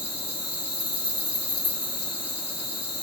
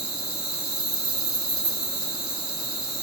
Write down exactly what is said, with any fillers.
(no speech)